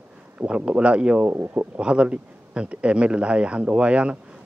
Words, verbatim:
walaa iyo ku hadali anta meel lahaay han dhawaayana